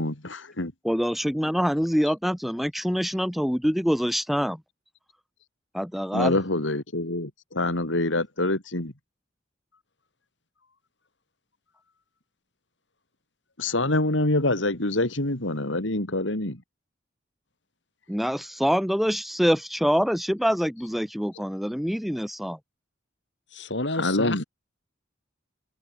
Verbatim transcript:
خدا رو شکر منو هنوز زیاد نتونه، من کونشونم تا حدودی گذاشتم حداقل. آره خدایی تو تن و غیرت داره تیم. سانمونم یه قزک دوزکی میکنه ولی این کاره نی. نه سان داداش صفر چهاره، چه بزک بوزکی بکنه، داره میرینه سان. سونم الان سخت